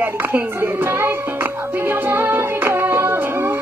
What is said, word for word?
Daddy King did it.